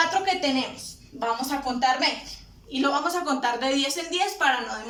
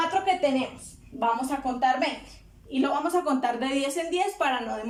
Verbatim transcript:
cuatro que tenemos, vamos a contar veinte y lo vamos a contar de diez en diez para no demorar.